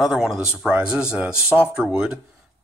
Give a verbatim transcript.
Another one of the surprises, uh, softer wood